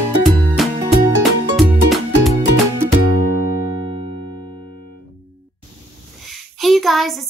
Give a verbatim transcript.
Hey you guys, it's